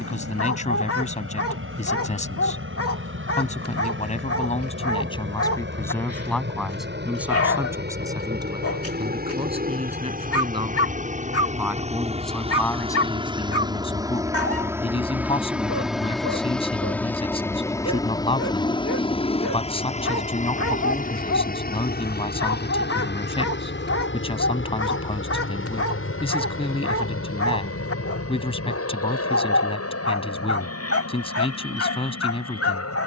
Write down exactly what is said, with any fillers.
because the nature of every subject is its essence. Consequently, whatever belongs to nature must be preserved likewise in such subjects as have intellect. And because he is naturally loved by all so far as he is the universal good, it is impossible that whoever sees him in his essence should not love him. But such as do not behold his essence know him by some particular effects, which are sometimes opposed to their will. This is clearly evident in man, with respect to both his intellect and his will, since nature is first in everything,